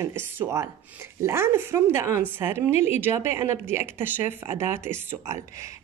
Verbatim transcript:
السؤال. الآن from the answer من الإجابة أنا بدي أكتشف أداة السؤال.